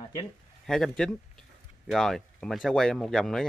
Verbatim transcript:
hai trăm chín mươi. Rồi mình sẽ quay một vòng nữa nha.